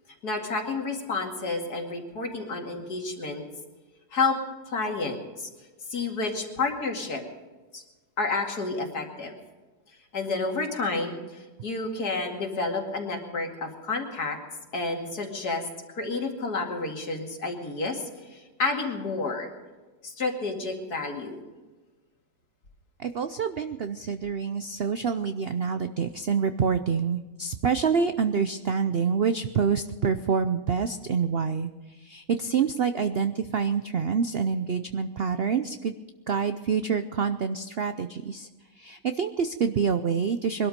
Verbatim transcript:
Now, tracking responses and reporting on engagements help clients see which partnerships are actually effective. And then over time, you can develop a network of contacts and suggest creative collaborations ideas, adding more strategic value. I've also been considering social media analytics and reporting, especially understanding which posts perform best and why. It seems like identifying trends and engagement patterns could guide future content strategies. I think this could be a way to show